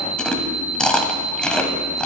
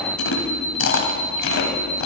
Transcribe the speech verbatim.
(no speech)